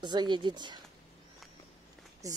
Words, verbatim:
заедет